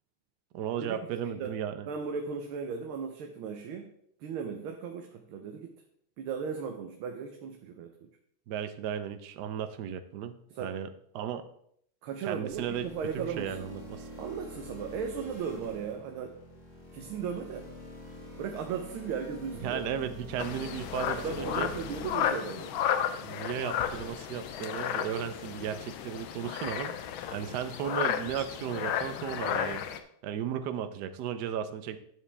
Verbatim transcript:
Ona Dedim cevap ki veremedim şeyden, yani. ben buraya konuşmaya geldim, anlatacaktım her şeyi. Dinlemediler, kavga çıkarttılar dedi, gitti. Bir daha da ne zaman konuş? Belki de hiç konuşmayacak hayatı boyunca. Belki de aynen hiç anlatmayacak bunu. Sen yani ama kendisine de kötü bir şey yani anlatmaz. Anlatsın sana. En sonunda dövme var ya. Hani kesin dövme de. Bırak anlatsın ya. Yani evet bir kendini bir ifade etsin. Niye yaptı, nasıl yaptı, bir öğrensin, gerçekleri bir konuşsun ama yani sen sonra ne aksiyon olacaksan sonra yani, yani yumruka mı atacaksın, sonra cezasını çek